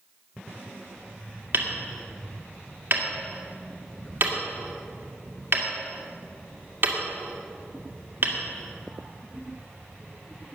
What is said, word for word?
(no speech)